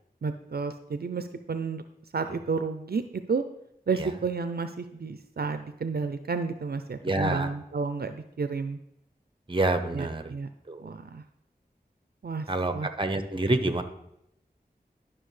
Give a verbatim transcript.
Betul. Jadi meskipun saat itu rugi, itu resiko Iya. yang masih bisa dikendalikan gitu Mas ya, ketimbang Ya. kalau nggak dikirim. Iya Iya benar, iya. gitu. Wah. Wah Kalau seru. Kakaknya sendiri gimana?